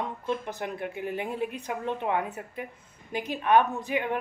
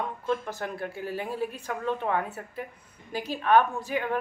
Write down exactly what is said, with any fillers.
हम खुद पसंद करके ले लेंगे, लेकिन सब लोग तो आ नहीं सकते। लेकिन आप मुझे अगर